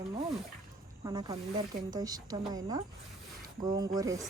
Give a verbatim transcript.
మనకు అందరికి ఎంతో ఇష్టమైన గోంగూర వేసుకుంటాం.